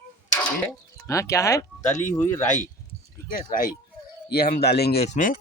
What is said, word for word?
हाँ क्या है? दली हुई राई, ठीक है, राई ये हम डालेंगे इसमें।